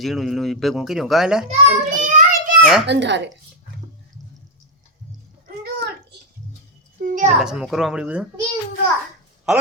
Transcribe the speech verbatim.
ઝીણું ઝીણું ભેગું કર્યું કાલે હે અંધારે એટલે સમો કરવા મળી બધું.